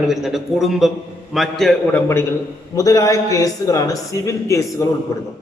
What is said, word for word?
വരുന്നുണ്ട്. കുടുംബം, മറ്റ് ഉടമ്പടികൾ മുതലായ കേസുകളാണ് സിവിൽ കേസുകൾ ഉൾപ്പെടുന്നത്.